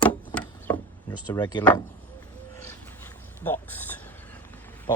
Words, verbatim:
Just a regular boxed